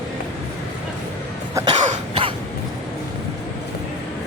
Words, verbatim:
(no speech)